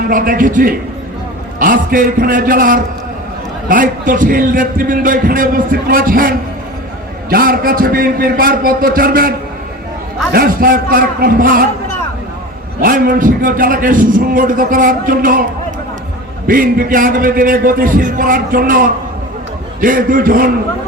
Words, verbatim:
আমরা দেখেছি আজকে এখানে জেলার দায়িত্বশীল নেতৃবৃন্দ এখানে উপস্থিত রয়েছেন, যার কাছে বিএনপির ভারপ্রাপ্ত চেয়ারম্যান দেশনায়ক তারেক রহমান ময়মনসিংহ জেলাকে সুসংগঠিত করার জন্য, বিএনপিকে আগামী দিনে গতিশীল করার জন্য যে দুজন